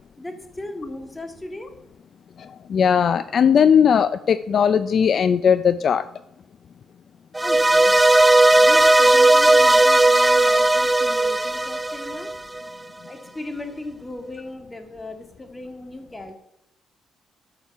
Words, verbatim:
that still moves us today? Yeah, and then uh, technology entered the chart. Okay. This seventies and eighties were like the teenagers of cinema, experimenting, growing, dev- uh, discovering new characters.